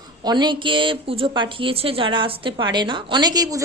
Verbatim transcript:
অনেকে পুজো পাঠিয়েছে যারা আসতে পারে না, অনেকেই পুজো